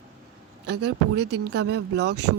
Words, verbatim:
अगर पूरे दिन का मैं व्लॉग शूट